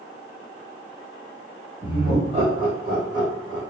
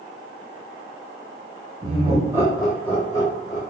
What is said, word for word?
(no speech)